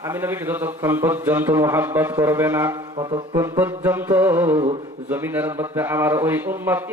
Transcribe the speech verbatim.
আমি নবীকে যতক্ষণ পর্যন্ত মুহাব্বত করবে না ততক্ষণ পর্যন্ত জমিনের মধ্যে আমার ওই উম্মত